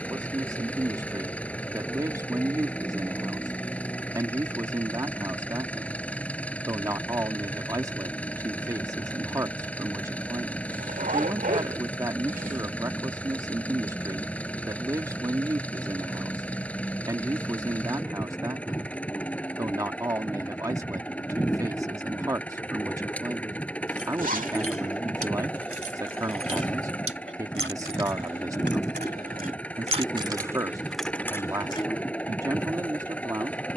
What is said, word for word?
was innocent industry that lives when youth is in the house, and youth was in that house back then, though not all may have isolated the two faces and hearts from which it flamed. They went back with that mixture of recklessness and industry that lives when youth is in the house, and youth was in that house that night, though not all may have isolated the two faces and hearts from which it flamed. I will be candid with you, if you like, said Colonel Holmes, taking his cigar out of his mouth, and speaking to the first and last one. Gentlemen, Mister Blount,